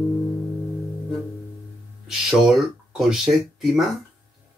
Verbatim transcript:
Sol con séptima,